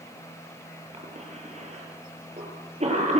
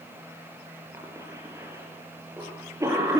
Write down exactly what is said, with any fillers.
(no speech)